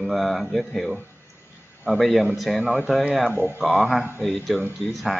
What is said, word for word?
uh, giới thiệu. À, bây giờ mình sẽ nói tới uh, bộ cọ ha. Thì trường chỉ xài